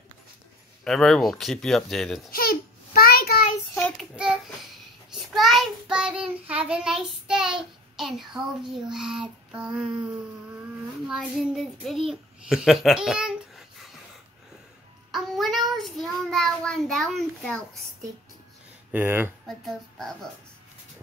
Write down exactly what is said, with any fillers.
Everybody will keep you updated. Hey, bye guys. Hit the subscribe button. Have a nice day. And hope you had fun watching this video. And um, when I was feeling that one, that one felt sticky. Yeah. With those bubbles.